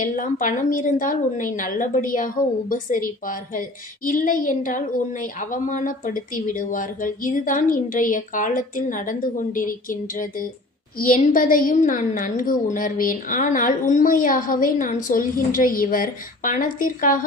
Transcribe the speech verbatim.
எல்லாம் பணம் இருந்தால் உன்னை நல்லபடியாக உபசரிப்பார்கள், இல்லை என்றால் உன்னை அவமானப்படுத்தி விடுவார்கள். இதுதான் இன்றைய காலத்தில் நடந்து கொண்டிருக்கின்றது என்பதையும் நான் நன்கு உணர்வேன். ஆனால் உண்மையாகவே நான் சொல்கின்ற இவர் பணத்திற்காக